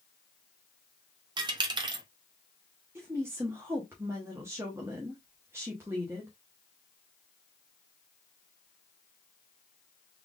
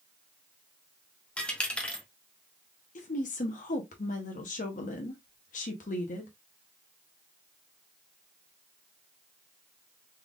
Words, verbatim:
"Give me some hope, my little Chauvelin," she pleaded.